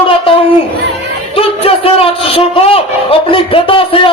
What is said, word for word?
तुझ जैसे राक्षसों को अपनी गदा से